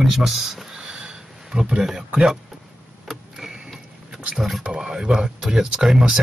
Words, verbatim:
にします。プロプレイヤークリア。エクスターナルパワーはとりあえず使いません。